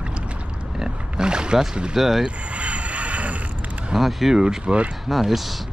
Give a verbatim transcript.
Yeah, that's the best of the day. Not huge, but nice.